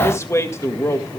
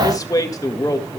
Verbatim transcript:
this way to the whirlpool.